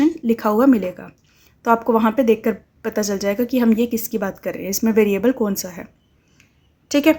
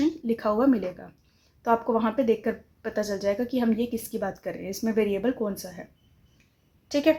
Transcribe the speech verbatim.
लिखा हुआ मिलेगा, तो आपको वहाँ पे देखकर पता चल जाएगा कि हम ये किसकी बात कर रहे हैं, इसमें वेरिएबल कौन सा है। ठीक है,